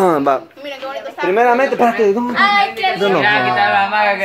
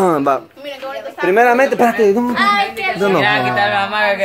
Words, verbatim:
Va. Mira qué bonito está. Primeramente, espérate. No, Ay, qué no, no.